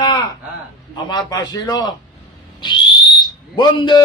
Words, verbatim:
আমার পা ছিল বন্দে